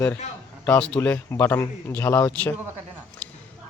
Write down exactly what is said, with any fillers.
টাস তুলে বাটাম ঝালা হচ্ছে।